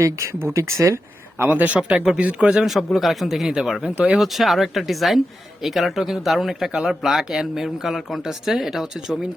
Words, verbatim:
বুটিক্সের আমাদের শপটা একবার ভিজিট করে যাবেন, সবগুলো কালেকশন দেখে নিতে পারবেন। তো এই হচ্ছে আরো একটা ডিজাইন, এই কালারটাও কিন্তু দারুণ একটা colour, black and maroon colour কন্ট্রাস্টে। এটা হচ্ছে জমিন